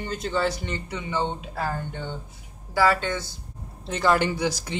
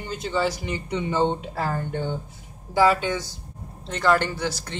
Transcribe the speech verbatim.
which you guys need to note, and uh, that is regarding the screen